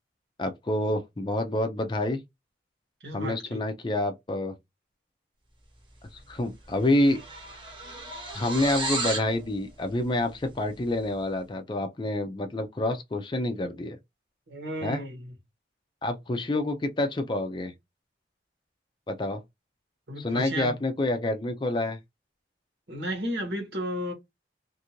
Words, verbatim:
आपको बहुत बहुत बधाई। किस हमने बात की? सुना कि आप अ, अभी हमने आपको बधाई दी। अभी मैं आपसे पार्टी लेने वाला था तो आपने मतलब क्रॉस क्वेश्चन ही कर दिया है। हम्म। आप खुशियों को कितना छुपाओगे, बताओ। अभी सुना है कि खुशियां आपने कोई एकेडमी खोला है। नहीं, अभी तो